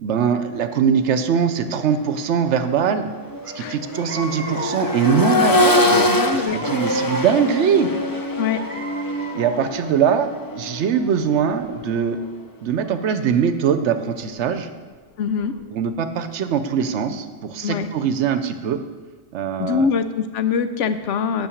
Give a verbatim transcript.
Ben, la communication, c'est trente pour cent verbal, ce qui fait que soixante-dix pour cent est non verbal. J'ai dit: «Mais c'est une dinguerie!» Ouais. Et à partir de là, j'ai eu besoin de de mettre en place des méthodes d'apprentissage Mmh mh. pour ne pas partir dans tous les sens, pour Ouais. sectoriser un petit peu, heu D'où, heu, ton fameux calepin, heu